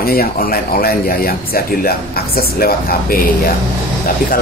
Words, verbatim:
yang online-online ya, yang bisa diakses lewat H P ya. Tapi kalau